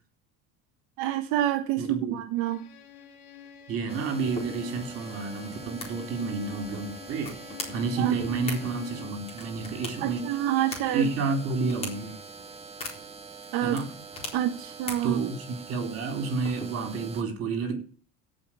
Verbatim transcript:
ऐसा किस वो तो में मतलब? ये है ना, अभी रिसेंट सॉन्ग आया था, मतलब दो तीन महीने हो गए होंगे। हनी सिंह का एक हाँ, मैंने तो नाम से सॉन्ग है, मैंने तो इश्क में अच्छा हाँ शायद। ईशा तो लिया होगी, अ, है ना। अच्छा। तो उसमें क्या हो रहा है, उसने वहाँ पे एक भोजपुरी लड़की